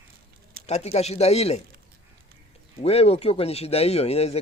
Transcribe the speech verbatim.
katika shida ile, wewe ukiwa kwenye shida hiyo inaweza